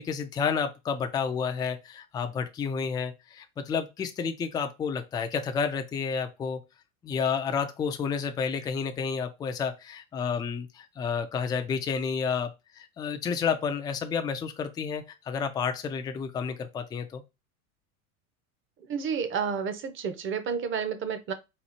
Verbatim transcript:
तरीके से ध्यान आपका बँटा हुआ है, आप भटकी हुई हैं? मतलब किस तरीके का आपको लगता है? क्या थकान रहती है आपको या रात को सोने से पहले कहीं न कहीं आपको ऐसा अम, अ, कहा जाए बेचैनी या अ, चिड़चिड़ापन ऐसा भी आप महसूस करती हैं, अगर आप आर्ट से रिलेटेड कोई काम नहीं कर पाती हैं तो? जी अ, वैसे चिड़चिड़ेपन के बारे में तो मैं इतना